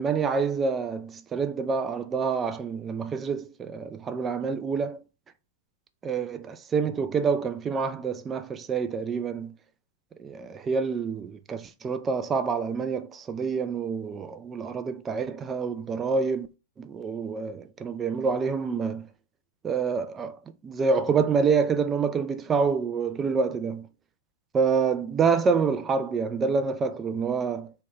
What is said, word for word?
ألمانيا عايزة تسترد بقى أرضها عشان لما خسرت في الحرب العالمية الأولى آه، اتقسمت وكده، وكان في معاهدة اسمها فرساي تقريبا. هي ال- كانت شروطها صعبة على ألمانيا اقتصاديا، و- والأراضي بتاعتها والضرايب، وكانوا بيعملوا عليهم آه، زي عقوبات مالية كده، إن هما كانوا بيدفعوا طول الوقت ده. فده سبب الحرب يعني، ده اللي أنا فاكره، إن هو